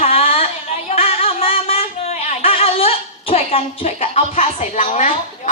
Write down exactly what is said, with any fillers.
ค่ะอ่ะเอามามาอ่ะเอาลึกช่วยกันช่วยกันเอาผ้าใส่หลังนะ